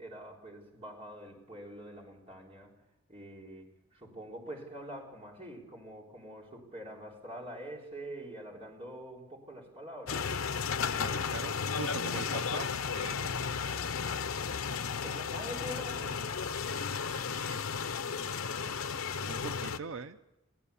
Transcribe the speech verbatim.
era pues bajado del pueblo, de la montaña, y supongo pues que hablaba como así, como, como súper arrastrada la S y alargando un poco las palabras. Un poquito, ¿eh?